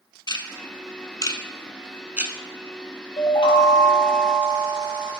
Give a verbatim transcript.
(no speech)